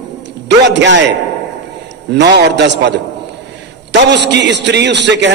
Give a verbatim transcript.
दो अध्याय, नौ और दस पद। तब उसकी स्त्री उससे कह